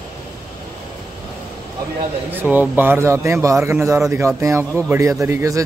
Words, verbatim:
सो अब बाहर जाते हैं, बाहर का नज़ारा दिखाते हैं आपको बढ़िया तरीके से।